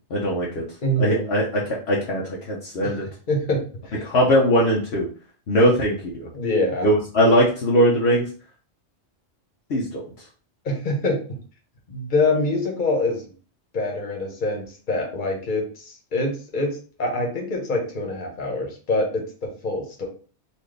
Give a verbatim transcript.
I don't like it. Mhm. I I I can't I can't I can't stand it. Like, Hobbit one and two. No, thank you. Yeah. Those I liked The Lord of the Rings. Please don't. The musical is better in a sense that, like, it's it's it's I I think it's, like, two and a half hours, but it's the full sto